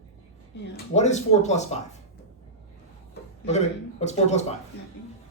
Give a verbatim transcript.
Yeah. What is four plus five? Look at it. What's four plus five? Nothing.